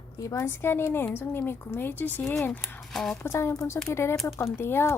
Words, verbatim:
이번 시간에는 은송님이 구매해주신 어, 포장용품 소개를 해볼 건데요.